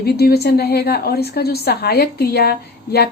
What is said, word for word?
भी द्विवचन रहेगा और इसका जो सहायक क्रिया या